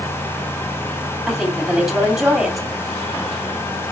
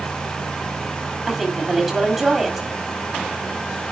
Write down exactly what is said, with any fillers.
I think the village will enjoy it.